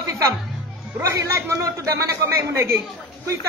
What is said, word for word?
fi fam roxi laaj ma noo tudda ma ne ko Maimouna Gueye kuy